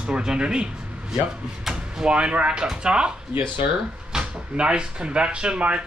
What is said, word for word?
Storage underneath. Yep. Wine rack up top. Yes, sir. Nice convection mic